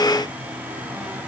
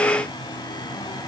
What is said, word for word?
(no speech)